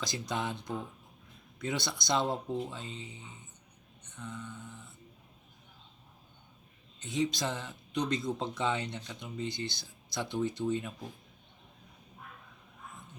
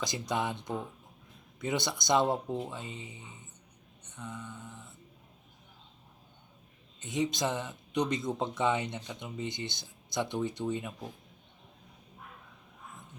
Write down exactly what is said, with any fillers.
kasintahan po. Pero sa asawa po ay uh, ihip sa tubig o pagkain ng tatlong beses sa tuwi-tuwi na po.